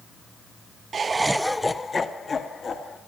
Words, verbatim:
(no speech)